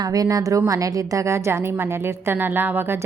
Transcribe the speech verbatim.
ನಾವೇನಾದರೂ ಮನೇಲಿದ್ದಾಗ ಜಾನಿ ಮನೇಲಿರ್ತಾನಲ್ಲ, ಆವಾಗ